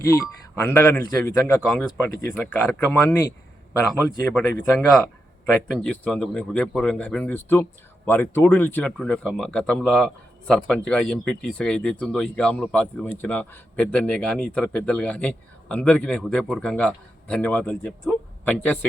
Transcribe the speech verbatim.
కి అండగా నిలిచే విధంగా కాంగ్రెస్ పార్టీ చేసిన కార్యక్రమాన్ని మరి అమలు చేయబడే విధంగా ప్రయత్నం చేస్తున్నందుకు నేను హృదయపూర్వకంగా అభినందిస్తూ వారి తోడు నిలిచినటువంటి ఒక గతంలో సర్పంచ్గా ఎంపీటీసీగా ఏదైతుందో ఈ గ్రామంలో బాధ్యత వహించిన పెద్దన్నే కానీ ఇతర పెద్దలు కానీ అందరికీ నేను హృదయపూర్వకంగా ధన్యవాదాలు చెప్తూ పంచాయత్